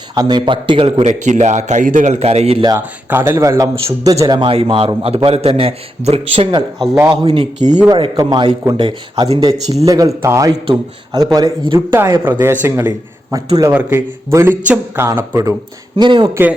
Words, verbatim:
അന്ന് പട്ടികൾ കുരയ്ക്കില്ല, കൈതകൾ കരയില്ല, കടൽ വെള്ളം ശുദ്ധജലമായി മാറും. അതുപോലെ തന്നെ വൃക്ഷങ്ങൾ അള്ളാഹുവിന് കീഴ്വഴക്കമായിക്കൊണ്ട് അതിൻ്റെ ചില്ലകൾ താഴ്ത്തും. അതുപോലെ ഇരുട്ടായ പ്രദേശങ്ങളിൽ മറ്റുള്ളവർക്ക് വെളിച്ചം കാണപ്പെടും. ഇങ്ങനെയൊക്കെ